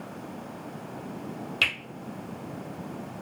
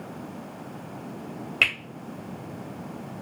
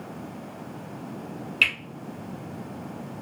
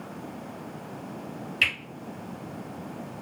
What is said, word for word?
(no speech)